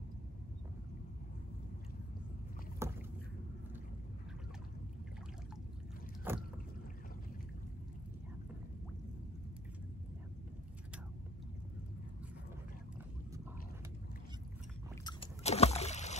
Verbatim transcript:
(no speech)